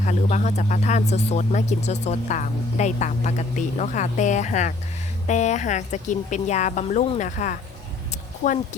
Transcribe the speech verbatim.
ค่ะหรือว่าเขาจะประทานสดๆมากินสดๆตามได้ตามปกติเนาะค่ะแต่หากแต่หากจะกินเป็นยาบำรุงนะคะควร